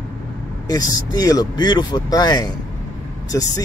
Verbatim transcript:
it's still a beautiful thing to see.